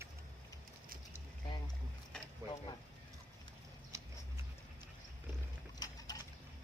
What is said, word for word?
แกงต้มอ่ะ